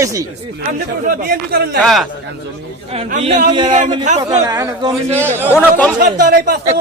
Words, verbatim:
কোন